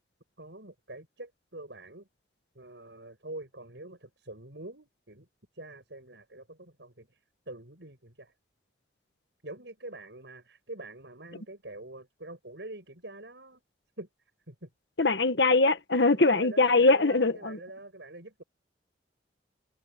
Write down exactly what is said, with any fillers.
có một cái check cơ bản ờ, thôi, còn nếu mà thực sự muốn kiểm tra xem là cái đó có tốt hay không thì tự đi kiểm tra. Giống như cái bạn mà cái bạn mà mang cái kẹo rau củ để đi kiểm tra đó. Cái bạn ăn chay á, cái bạn ăn chay á. Cái bạn đó, cái bạn đó giúp